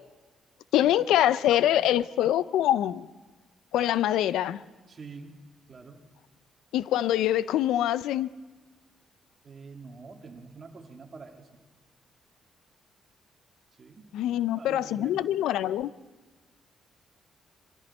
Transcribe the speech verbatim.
Tienen que hacer el, el fuego con, con la madera. Sí, claro. ¿Y cuando llueve, cómo hacen? Eh, no, tenemos una cocina para eso. Sí. Ay, no, pero así no es más demorado.